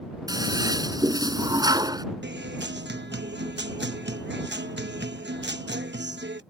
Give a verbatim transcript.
(no speech)